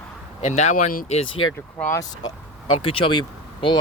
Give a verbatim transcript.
And that one is here to cross Okeechobee